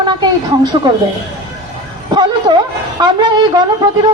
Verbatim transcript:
ধ্বংস করবে। ফলত আমরা এই গণপ্রতিরোধ